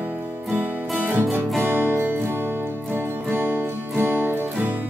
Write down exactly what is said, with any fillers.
(no speech)